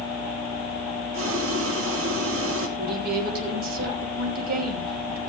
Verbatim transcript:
Will you be able to insert the point again?